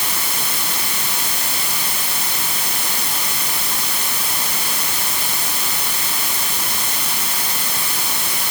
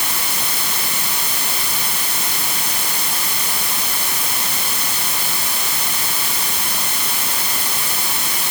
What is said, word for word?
(no speech)